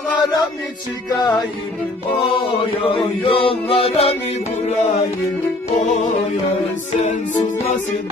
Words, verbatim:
Yollara mı çıkayım, oy oy, yollara mı vurayım, oy oy, sensiz nasıl